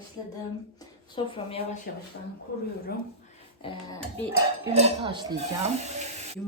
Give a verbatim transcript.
Başladım. Soframı yavaş yavaş ben kuruyorum. Ee, bir yumurta haşlayacağım.